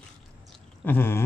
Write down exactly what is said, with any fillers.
อื้อหือ